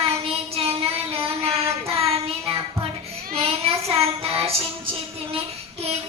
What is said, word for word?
అని జనులు నాతో అనినప్పుడు నేను సంతోషించి తిని